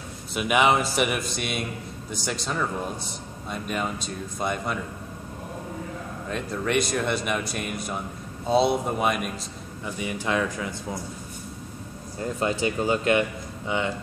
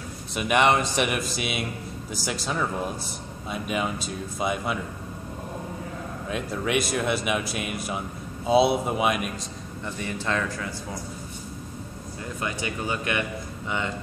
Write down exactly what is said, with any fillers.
So now instead of seeing the six hundred volts, I'm down to five hundred. Right? The ratio has now changed on all of the windings of the entire transformer. Okay? If I take a look at uh,